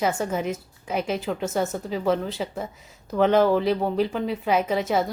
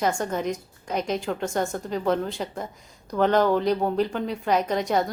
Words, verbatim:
असं घरी काय काय छोटंसं असं तुम्ही बनवू शकता. तुम्हाला ओले बोंबील पण मी फ्राय करायचे अजून